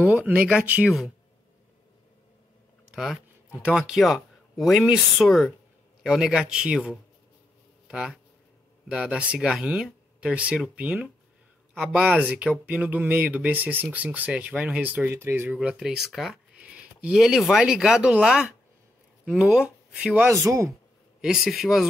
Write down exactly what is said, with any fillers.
no negativo, tá? Então aqui, ó, o emissor é o negativo, tá? Da, da cigarrinha, terceiro pino. A base, que é o pino do meio do B C quinhentos e cinquenta e sete, vai no resistor de três vírgula três K. E ele vai ligado lá no fio azul. Esse fio azul